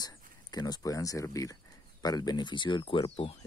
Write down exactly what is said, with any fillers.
que nos puedan servir para el beneficio del cuerpo